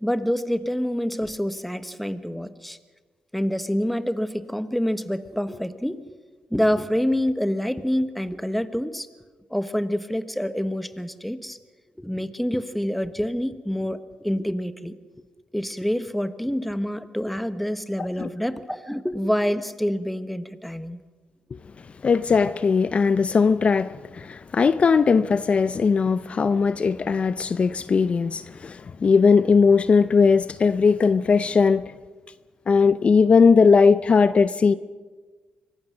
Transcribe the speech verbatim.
But those little moments are so satisfying to watch. And the cinematography complements with perfectly. The framing, lighting, and color tones often reflects our emotional states, making you feel a journey more intimately. It's rare for teen drama to have this level of depth while still being entertaining. Exactly, and the soundtrack, I can't emphasize enough how much it adds to the experience. Even emotional twist, every confession, and even the light-hearted scene